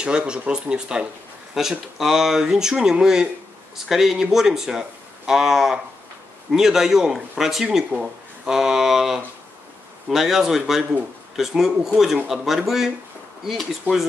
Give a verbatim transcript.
человек уже просто не встанет. Значит, в Винь Чуне мы скорее не боремся, а не даем противнику навязывать борьбу. То есть мы уходим от борьбы и используем